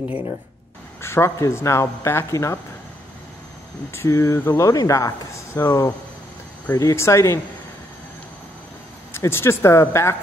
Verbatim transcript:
container. Truck is now backing up to the loading dock, so pretty exciting. It's just a back